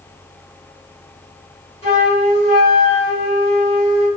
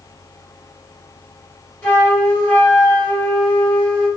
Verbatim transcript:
(no speech)